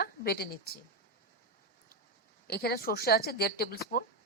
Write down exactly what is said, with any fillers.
বেটে নিচ্ছি। এখানে সর্ষে আছে দেড় টেবিল স্পুন,